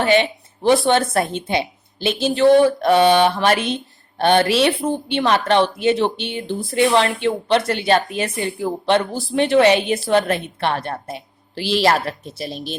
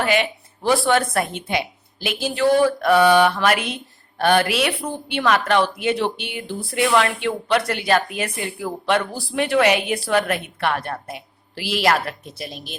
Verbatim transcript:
है वो स्वर सहित है, लेकिन जो आ, हमारी रेफ रूप की मात्रा होती है जो कि दूसरे वर्ण के ऊपर चली जाती है सिर के ऊपर, उसमें जो है ये स्वर रहित कहा जाता है। तो ये याद रख के चलेंगे।